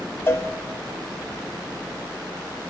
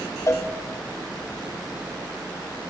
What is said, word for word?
(no speech)